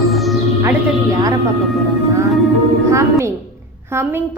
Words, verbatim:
அடுத்தது யாரை பார்க்க போகிறோம்னா ஹம்மிங். ஹம்மிங்